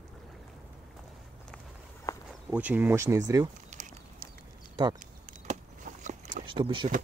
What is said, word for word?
Очень мощный взрыв. Так, чтобы что-то